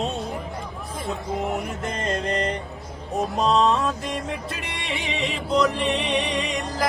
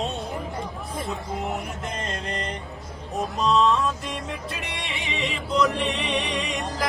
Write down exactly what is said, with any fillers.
ਸਕੂਨ ਦੇਵੇ ਉਹ ਮਾਂ ਦੀ ਮਿੱਠੜੀ ਬੋਲੀ।